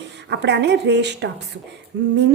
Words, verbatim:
આપણે આને રેસ્ટ આપશું.